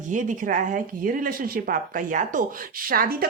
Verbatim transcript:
ये दिख रहा है कि ये रिलेशनशिप आपका या तो शादी तक